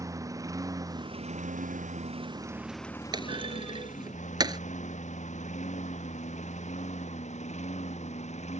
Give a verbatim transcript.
(no speech)